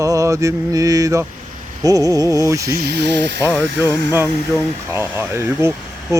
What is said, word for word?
됩니다. 보시오 화전망정 갈고